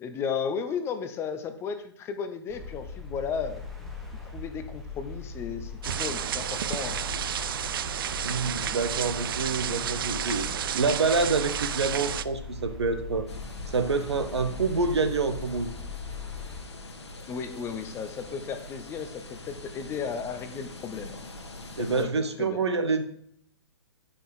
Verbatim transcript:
Eh bien, oui, oui, non, mais ça, ça pourrait être une très bonne idée. Et puis ensuite, voilà, euh, trouver des compromis, c'est c'est toujours le plus important, hein. Hmm, d'accord, ok, d'accord, ok. La balade avec les diamants, je pense que ça peut être, euh, ça peut être un, un combo gagnant, comme on dit. Oui, oui, oui, ça, ça peut faire plaisir et ça peut peut-être aider à, à régler le problème. Eh ben, Ça je vais peut très bien. sûrement y aller.